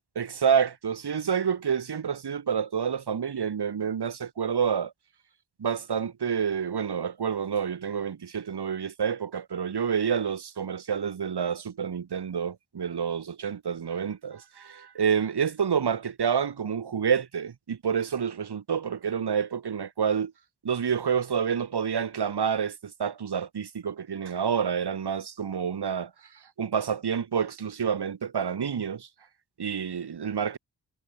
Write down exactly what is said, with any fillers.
Exacto, sí, es algo que siempre ha sido para toda la familia y me, me, me hace acuerdo a bastante, bueno, acuerdo, no, yo tengo veintisiete, no viví esta época, pero yo veía los comerciales de la Super Nintendo de los ochentas y noventas. Eh, y esto lo marketeaban como un juguete y por eso les resultó, porque era una época en la cual los videojuegos todavía no podían clamar este estatus artístico que tienen ahora, eran más como una, un pasatiempo exclusivamente para niños y el marketing